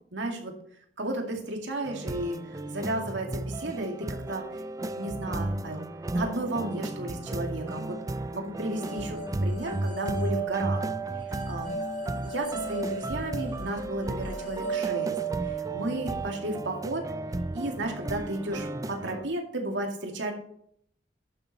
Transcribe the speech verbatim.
Знаешь, вот кого-то ты встречаешь, и завязывается беседа, и ты как-то, не знаю, на одной волне, что ли, с человеком. Вот могу привести еще пример, когда мы были в горах. А, Я со своими друзьями, нас было, наверное, человек шесть. Мы пошли в поход, и знаешь, когда ты идешь по тропе, ты бывает встречаешь